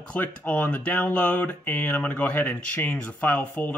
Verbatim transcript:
clicked on the download, and I'm going to go ahead and change the file folder.